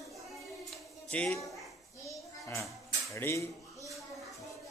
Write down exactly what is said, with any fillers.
ची हाँ रेडी